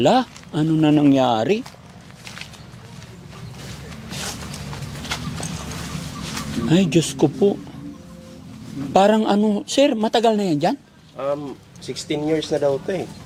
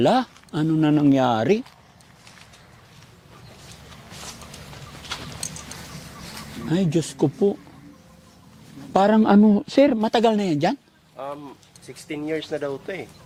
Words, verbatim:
La, ano na nangyari? Ay, Diyos ko po. Parang ano, sir, matagal na yan dyan? Um, sixteen years na daw ito eh.